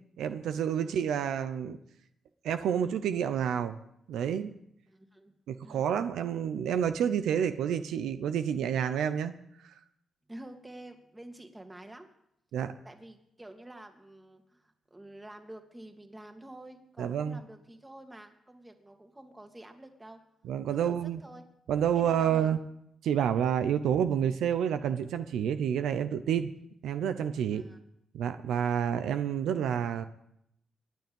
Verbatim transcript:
Em thật sự với chị là em không có một chút kinh nghiệm nào đấy, khó lắm. Em em nói trước như thế để có gì chị có gì chị nhẹ nhàng với em nhé. Ok, bên chị thoải mái lắm. Dạ. Tại vì kiểu như là ừm, làm được thì mình làm thôi, Dạ còn không vâng. làm được thì thôi mà. Công việc nó cũng không có gì áp lực đâu, Vâng, còn cứ thử đâu sức thôi. còn đâu Em cứ làm ờ, đi. chị bảo là yếu tố của một người sale ấy là cần sự chăm chỉ ấy, thì cái này em tự tin, em rất là chăm chỉ. À, Dạ, và em rất là